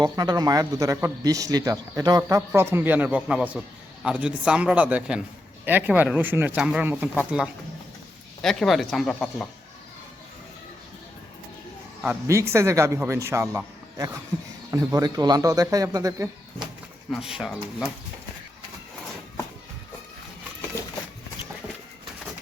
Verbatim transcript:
বকনাটার মায়ের দুধের রেকর্ড বিশ লিটার। এটাও একটা প্রথম বিয়ানের বকনা বাছুর। আর যদি চামড়াটা দেখেন একেবারে রসুনের চামড়ার মতন পাতলা, একেবারে চামড়া পাতলা, আর বিগ সাইজের গাভী হবে ইনশাআল্লাহ। এখন মানে পরে একটু ওলানটাও দেখাই আপনাদেরকে। মাশাআল্লাহ।